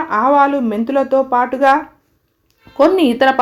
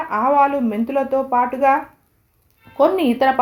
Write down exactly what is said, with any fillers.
ఆవాలు మెంతులతో పాటుగా కొన్ని ఇతర